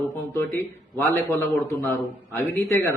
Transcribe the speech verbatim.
రూపంతో వాళ్ళే కొల్లగొడుతున్నారు. అవినీతే కదా.